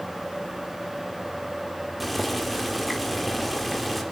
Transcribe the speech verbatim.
(no speech)